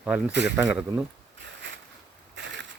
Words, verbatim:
Balance കെട്ടാൻ കിടക്കുന്നു.